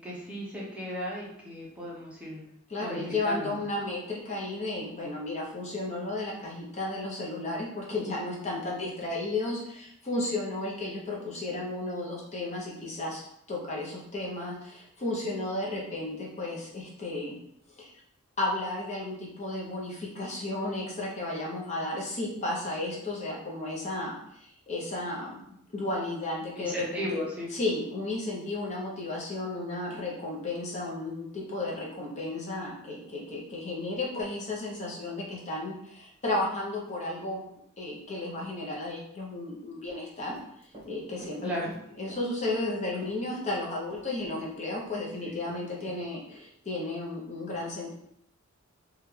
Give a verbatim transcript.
que sí se queda y que podemos ir Claro, ir llevando modificando. una métrica ahí de, bueno, mira, funcionó lo de la cajita de los celulares porque ya no están tan distraídos, funcionó el que ellos propusieran uno o dos temas y quizás tocar esos temas, funcionó de repente, pues, este, hablar de algún tipo de bonificación extra que vayamos a dar si pasa esto, o sea, como esa, esa dualidad de que de Incentivo, repente, sí. sí, un incentivo, una motivación, una recompensa, un tipo de recompensa que, que, que, que genere pues esa sensación de que están trabajando por algo eh, que les va a generar a ellos un, un bienestar, eh, que siempre pues Claro. eso sucede desde los niños hasta los adultos y en los empleos pues Sí. definitivamente tiene, tiene un, un gran sentido.